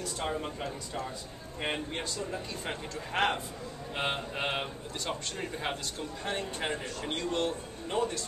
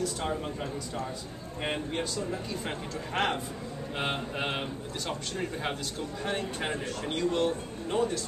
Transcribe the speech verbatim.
Star among rising stars, and we are so lucky, frankly, to have uh, uh, this opportunity to have this compelling candidate, and you will know this